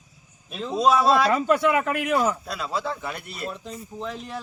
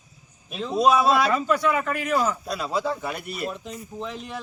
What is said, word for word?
ફુવા આવા કામ પસારા કરી રહ્યો તને બતા ઘરે જઈએ ઓર તો ઇન ફુવાઈ લી